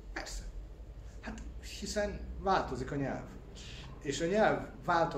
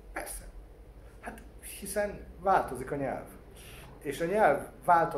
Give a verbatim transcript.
Persze. Hát hiszen változik a nyelv. És a nyelv változik.